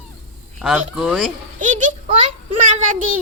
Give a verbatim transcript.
আর কই এদি ওই মালা দি